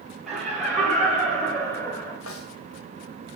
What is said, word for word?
(no speech)